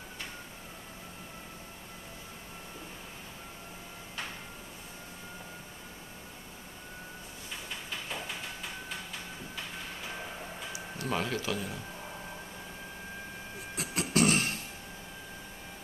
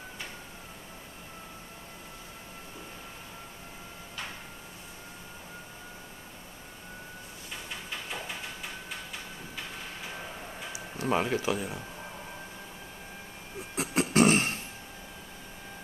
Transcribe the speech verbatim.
Male che toglierà.